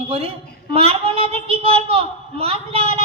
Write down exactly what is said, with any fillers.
করে মারবো না তো কি করবো? মশলা